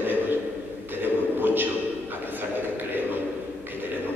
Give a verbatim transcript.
Tenemos, tenemos mucho, a pesar de que creemos que tenemos